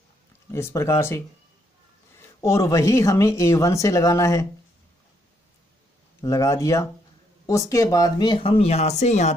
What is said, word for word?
इस प्रकार से, और वही हमें ए वन से लगाना है, लगा दिया। उसके बाद में हम यहाँ से यहाँ